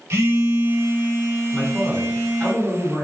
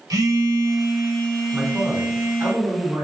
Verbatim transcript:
My father. I will only write